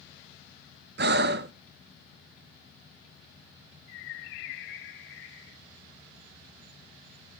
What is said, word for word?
(no speech)